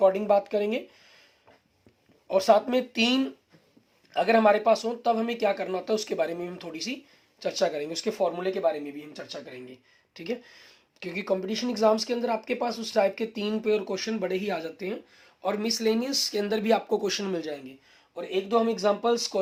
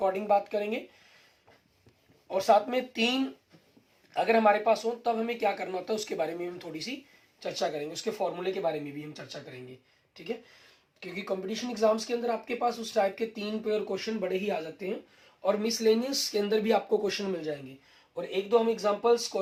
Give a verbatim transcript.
According बात करेंगे। और साथ में तीन अगर हमारे पास हो तब हमें क्या करना होता है उसके बारे में हम थोड़ी सी चर्चा करेंगे, उसके फॉर्मूले के बारे में भी हम चर्चा करेंगे, ठीक है। क्योंकि कंपटीशन एग्जाम्स के अंदर आपके पास उस टाइप के तीन पेयर क्वेश्चन बड़े ही आ जाते हैं और मिसलेनियस के अंदर भी आपको क्वेश्चन मिल जाएंगे। और एक दो हम एग्जांपल्स